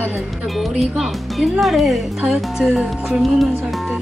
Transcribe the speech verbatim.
나는 내 머리가 옛날에 다이어트 굶으면서 할 때